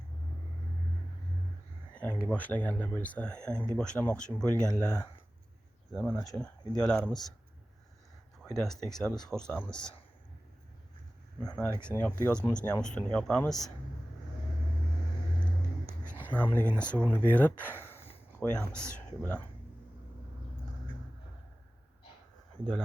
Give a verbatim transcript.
yangi boshlaganlar bo'lsa, yangi boshlamoqchi bo'lganlar biza mana shu videolarimiz foydasi tegsa biz xursandmiz. Narikisini yopdik, hozir bunisini ham ustini yopamiz. Namligini suvini berib qo'yamiz shu bilan.